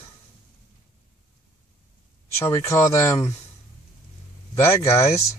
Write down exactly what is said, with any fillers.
shall we call them bad guys?